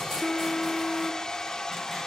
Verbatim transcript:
(no speech)